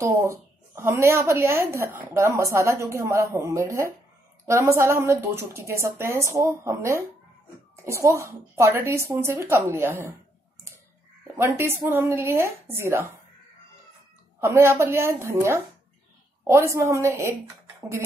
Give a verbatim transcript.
तो हमने यहाँ पर लिया है गरम मसाला जो कि हमारा होममेड है। गरम मसाला हमने दो चुटकी कह सकते हैं इसको, हमने इसको क्वार्टर टी स्पून से भी कम लिया है। वन टीस्पून हमने ली है जीरा, हमने यहाँ पर लिया है धनिया, और इसमें हमने एक